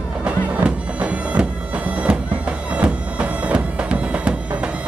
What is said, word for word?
(no speech)